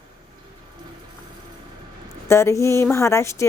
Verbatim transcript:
तर ही महाराष्ट्रीयन